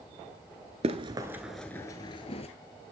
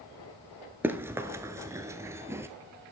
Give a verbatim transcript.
(no speech)